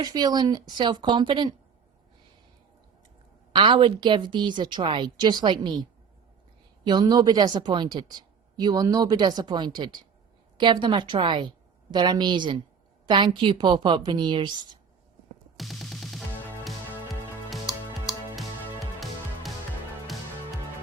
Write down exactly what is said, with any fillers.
feeling self-confident, I would give these a try, just like me. You'll not be disappointed. You will not be disappointed. Give them a try. They're amazing. Thank you, Pop-Up Veneers.